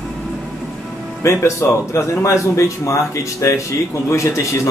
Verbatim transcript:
Bem pessoal, trazendo mais um benchmark de teste aí com duas G T X